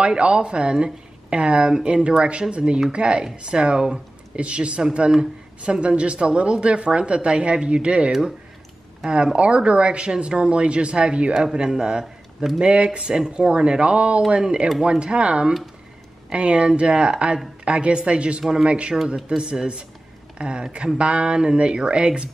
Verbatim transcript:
quite often um, in directions in the U K. So it's just something, something just a little different that they have you do. Um, our directions normally just have you opening the, the mix and pouring it all in at one time. And uh, I, I guess they just want to make sure that this is uh, combined and that your eggs